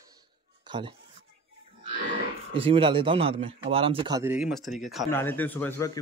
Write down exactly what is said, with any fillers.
खा ले, इसी में डाल देता हूँ नाद में, अब आराम से खाती रहेगी मस्त तरीके खा बना लेते हैं सुबह सुबह।